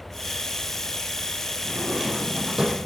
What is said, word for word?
(no speech)